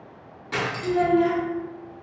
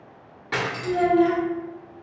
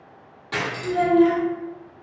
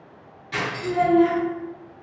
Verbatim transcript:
Iya ya.